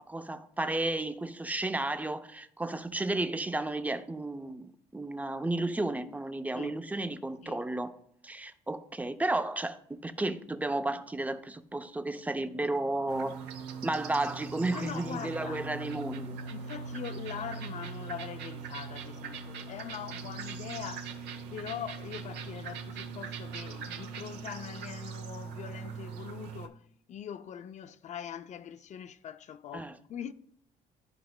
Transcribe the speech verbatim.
cosa farei in questo scenario, cosa succederebbe, ci danno un'idea, un'illusione, non un'idea, un'illusione di controllo. Ok, però cioè, perché dobbiamo partire dal presupposto che sarebbero malvagi come quelli della Guerra dei Mondi? Infatti io l'arma non l'avrei pensata, ad esempio, è una buona idea, però io partirei dal presupposto che di fronte a un alieno violento e voluto io col mio spray anti-aggressione ci faccio poco. Eh.